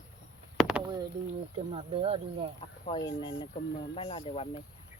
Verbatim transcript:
Ôi đi từ mà bé đi nè, coi này nó cầm ba la để làm này.